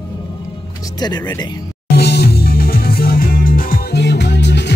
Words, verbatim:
Steady ready.